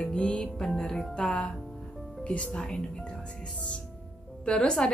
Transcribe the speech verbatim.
bagi penderita kista endometriosis. Terus ada